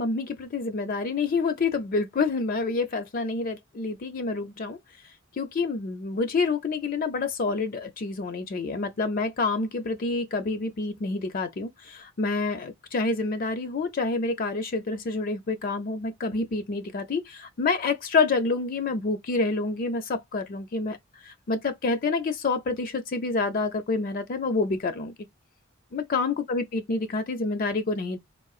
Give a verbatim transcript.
Mummy के प्रति ज़िम्मेदारी नहीं होती तो बिल्कुल मैं ये फ़ैसला नहीं र लेती कि मैं रुक जाऊँ। क्योंकि मुझे रोकने के लिए ना बड़ा सॉलिड चीज़ होनी चाहिए। मतलब मैं काम के प्रति कभी भी पीठ नहीं दिखाती हूँ। मैं चाहे ज़िम्मेदारी हो, चाहे मेरे कार्यक्षेत्र से जुड़े हुए काम हो, मैं कभी पीठ नहीं दिखाती। मैं एक्स्ट्रा जग लूँगी, मैं भूखी रह लूँगी, मैं सब कर लूँगी। मैं मतलब कहते हैं ना कि सौ प्रतिशत से भी ज़्यादा अगर कोई मेहनत है, मैं वो भी कर लूँगी। मैं काम को कभी पीठ नहीं दिखाती, ज़िम्मेदारी को नहीं